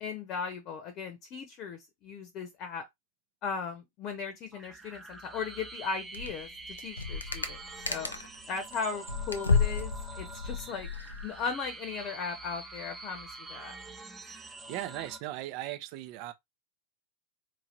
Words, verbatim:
invaluable. Again, teachers use this app, um, when they're teaching their students sometimes or to get the ideas to teach their students. So, that's how cool it is. It's just, like, n unlike any other app out there, I promise you that. Yeah, nice. No, I I actually, uh